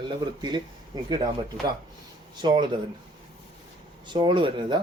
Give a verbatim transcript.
നല്ല വൃത്തിയിൽ നിങ്ങൾക്ക് ഇടാൻ പറ്റും കേട്ടോ. ഷോൾ ഇത് വരുന്നത് ഷോൾ വരുന്നത്